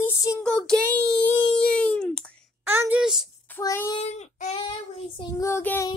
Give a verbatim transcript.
every single game. I'm just playing every single game.